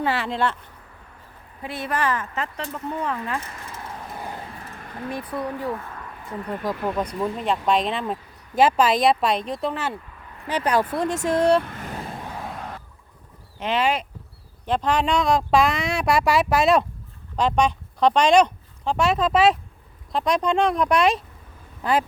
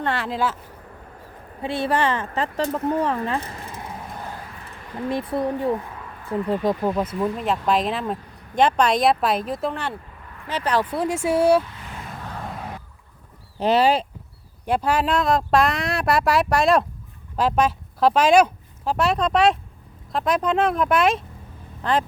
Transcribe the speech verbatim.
นาเนี่ยละพอดีว่าตัดต้นบักม่วงนะมันมีฟืนอยู่ส่วนเพื่อเพื่อเพื่อสมุนเพื่ออยากไปกันนะมันย่าไปย่าไปอยู่ตรงนั้นแม่ไปเอาฟืนที่ซื้อเฮ้ยอย่าพาน้องออกไปไปไปไปเร็วไปไปเข้าไปเร็วเข้าไปเข้าไปเข้าไปพาน้องเข้าไปไป